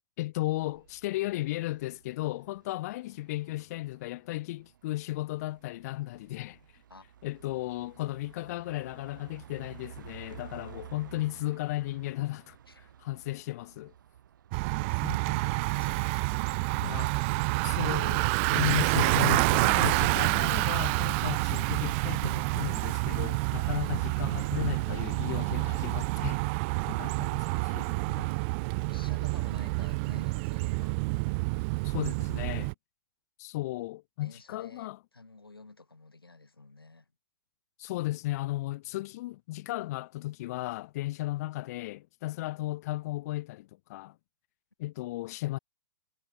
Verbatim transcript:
えっと、してるように見えるんですけど、本当は毎日勉強したいんですが、やっぱり結局仕事だったりなんだりで、あ、えっと、このみっかかんぐらいなかなかできてないんですね。だからもう本当に続かない人間だなと反省してます。あ、そうですね。やりたいのは今晩続けていきたいと思ってるんですけど、なかなか時間が取れないとかいう言い訳がありますね。一日。一緒とかもないといけないですよね。そうですね。そう。まあ電時車で間が、単語を読むとかもできないですもんね。そうですね。あの、通勤時間があった時は、電車の中でひたすらと単語を覚えたりとか、えっと、してま